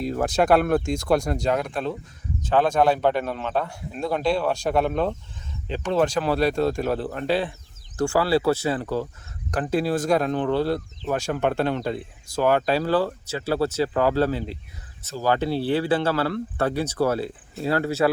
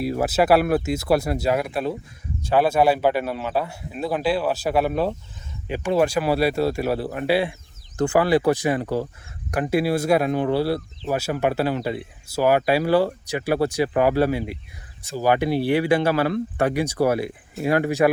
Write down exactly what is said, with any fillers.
ఈ వర్షాకాలంలో తీసుకోవాల్సిన జాగ్రత్తలు చాలా చాలా ఇంపార్టెంట్ అనమాట. ఎందుకంటే వర్షాకాలంలో ఎప్పుడు వర్షం మొదలవుతుందో తెలియదు. అంటే తుఫాన్లు ఎక్కువ వచ్చినాయి అనుకో, కంటిన్యూస్గా రెండు మూడు రోజులు వర్షం పడుతూనే ఉంటుంది. సో ఆ టైంలో చెట్లకు వచ్చే ప్రాబ్లం ఏంది, సో వాటిని ఏ విధంగా మనం తగ్గించుకోవాలి, ఇలాంటి విషయాలు